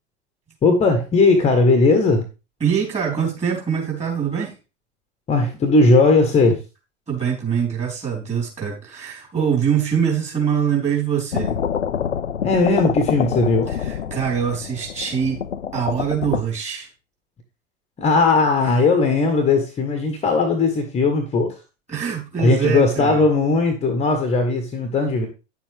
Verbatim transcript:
Opa, e aí, cara, beleza? E aí, cara, quanto tempo? Como é que você tá? Tudo bem? Uai, tudo jóia, você? Tudo bem também, graças a Deus, cara. Ô, vi um filme essa semana, lembrei de você. É mesmo? Que filme que você viu? Cara, eu assisti A Hora do Rush. Ah, eu lembro desse filme, a gente falava desse filme, pô. A Pois gente é, gostava cara. muito. Nossa, eu já vi esse filme tanto de,